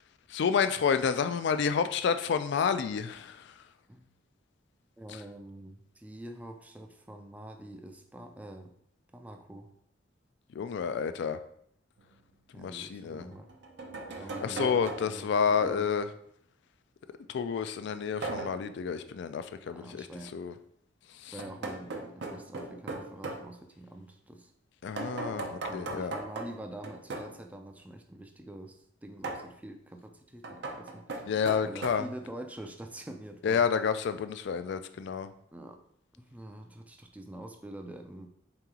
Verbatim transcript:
So, mein Freund, dann sagen wir mal die Hauptstadt von Mali. Ähm, die Hauptstadt von Mali ist ba äh, Bamako. Junge, Alter, du Ja, die ist ja Maschine. nur, ja, Ach nur so, das fünf war, Kilometer. äh, Togo ist in der Nähe von Mali, Digga. Ich bin ja in Afrika, bin Ja, ich das echt war nicht ja, so. das war ja auch ein, ein Westafrika-Referat im Auswärtigen Amt. Das, Ah, okay, also ja. Mali war damals, zu der Zeit damals schon echt ein wichtiges Ding, so es hat viel Kapazität gefressen, Ja, ja, weil da viele klar. Deutsche stationiert Ja, ja, da waren. gab es ja Bundeswehreinsatz, genau. Ja, ja, da hatte ich doch diesen Ausbilder, der in